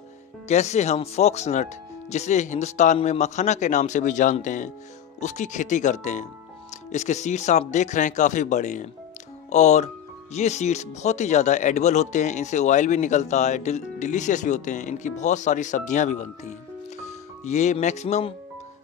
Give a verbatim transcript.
कैसे हम फॉक्सनट, जिसे हिंदुस्तान में मखाना के नाम से भी जानते हैं, उसकी खेती करते हैं। इसके सीड्स आप देख रहे हैं काफ़ी बड़े हैं और ये सीड्स बहुत ही ज़्यादा एडिबल होते हैं। इनसे ऑयल भी निकलता है, डिलीशियस भी होते हैं। इनकी बहुत सारी सब्जियां भी बनती हैं। ये मैक्सिमम